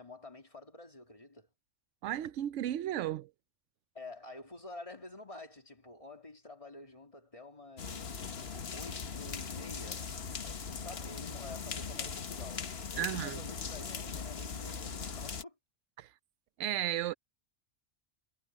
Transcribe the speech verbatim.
remotamente fora do Brasil, acredita? Olha que incrível. É, aí o fuso horário às vezes não bate. Tipo, ontem a gente trabalhou junto até umas oito e meia. Sabe como é fazer como é em Portugal? Aham. Resolveu isso pra gente, né? É, eu,